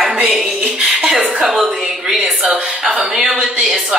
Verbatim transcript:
I may eat as a couple of the ingredients, so I'm familiar with it, and so